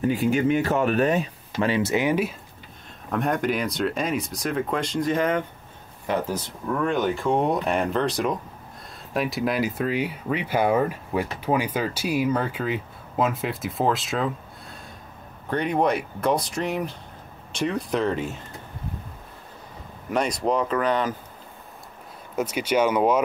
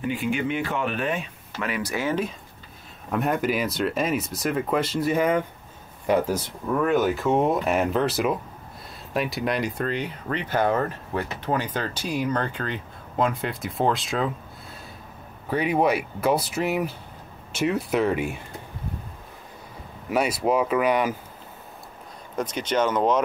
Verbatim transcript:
and you can give me a call today. My name's Andy. I'm happy to answer any specific questions you have about this really cool and versatile nineteen ninety-three repowered with twenty thirteen Mercury one fifty four-stroke Grady White Gulfstream two thirty. Nice walk around. Let's get you out on the water.